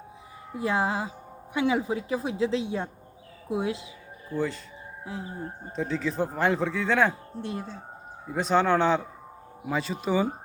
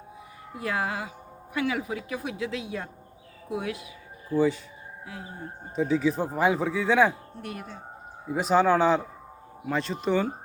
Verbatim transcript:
Ya final পরীক্ষা পড়তে দেইয়া কোশ কোশ তো ডিগ্রি ফাইনাল পরীক্ষা দিতে না দিয়ে দে ইবে সান অনার মাইসুতুন